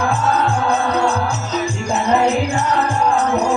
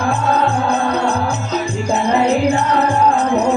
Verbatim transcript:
ఇకనైనా